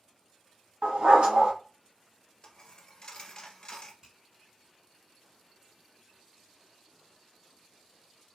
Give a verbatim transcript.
(no speech)